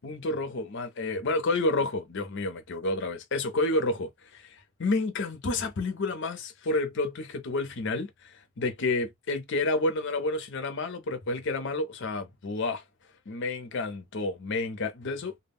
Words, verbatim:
Punto rojo, man. Eh, bueno, código rojo. Dios mío, me equivoqué otra vez. Eso, código rojo. Me encantó esa película más por el plot twist que tuvo al final. De que el que era bueno no era bueno, sino era malo. Pero después el que era malo, o sea, ¡buah! Me encantó. Me encantó. De eso